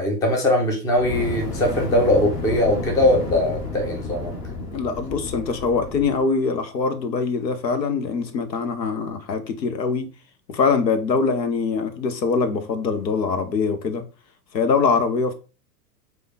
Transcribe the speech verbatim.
انت مثلا مش ناوي تسافر دولة أوروبية او كده، ولا انت ايه نظامك؟ لا بص، انت شوقتني قوي لحوار دبي ده فعلا، لان سمعت عنها حاجات كتير قوي. وفعلا بقت دولة، يعني انا كنت لسه بقول لك بفضل الدول العربية وكده. فهي دولة عربية